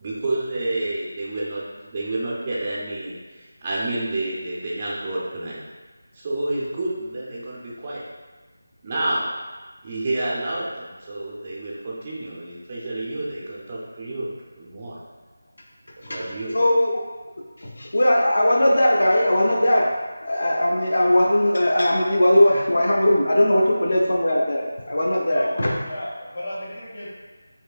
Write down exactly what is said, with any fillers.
because they, they will not they will not get any. I mean the, the, the young God tonight. So it's good that they're going to be quiet. Now he allowed them, so they will continue. Especially you, they can talk to you more. But you. So well, I was not there, guys. I was not there. I mean, I wasn't. Uh, I mean, I don't know what to put it somewhere there. I was not there.